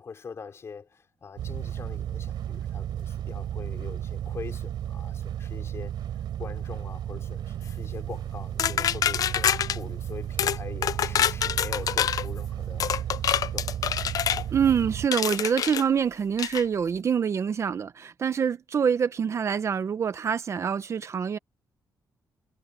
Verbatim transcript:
会受到一些啊、呃、经济上的影响，比如它可能鼠标会有一些亏损啊，损失一些观众啊，或者损失一些广告，你觉得会不会有这样的顾虑？所以品牌也是没有做出任何的改动。嗯，是的，我觉得这方面肯定是有一定的影响的。但是作为一个平台来讲，如果他想要去长远